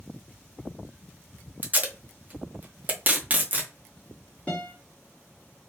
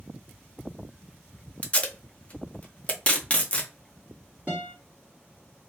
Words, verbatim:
(no speech)